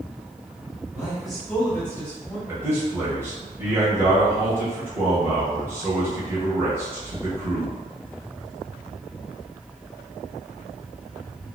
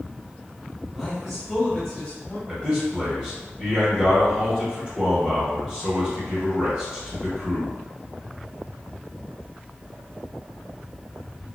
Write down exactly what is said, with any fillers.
Life is full of its disappointment. This place, the Angara halted for twelve hours so as to give a rest to the crew.